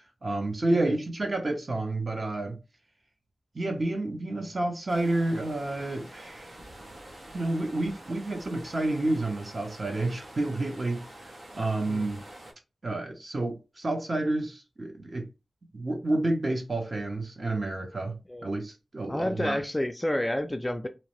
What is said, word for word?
Um, so yeah, you should check out that song. But uh, yeah, being being a Southsider, uh, you know, we, we've we've had some exciting news on the South Side actually lately. Um, uh, so Southsiders, it, we're, we're big baseball fans in America, yeah. at least. A, I have to lot. actually, sorry, I have to jump in.